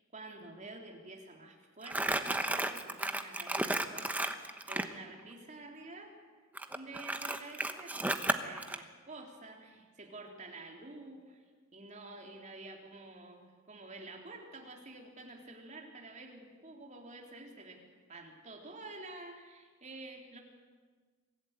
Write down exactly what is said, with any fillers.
Cuando veo que empieza más fuerte, en una repisa de arriba, de la cosa, se corta la luz y no, y no había como, como ver la puerta, pues así que buscando el celular para ver un poco para poder salir, se me espantó toda la... Eh,